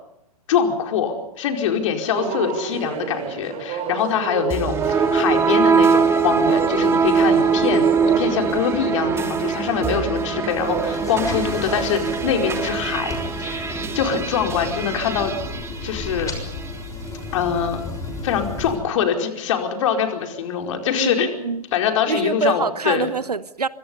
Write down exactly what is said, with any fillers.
壮阔，甚至有一点萧瑟凄凉的感觉。然后它还有那种海边的那种荒原，就是你可以看一片一片像戈壁一样的地方，就是它上面没有什么植被，然后光秃秃的，但是那边就是海，就很壮观，就能看到就是呃非常壮阔的景象，我都不知道该怎么形容了，就是反正当时一路上我好看的会很让